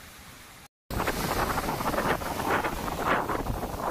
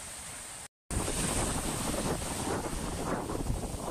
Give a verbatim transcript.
(no speech)